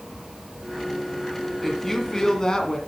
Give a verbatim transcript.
If you feel that way,